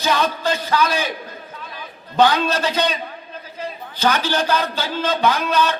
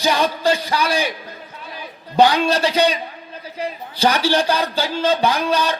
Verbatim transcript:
ছিয়াত্তর সালে বাংলাদেশের স্বাধীনতার জন্য বাংলার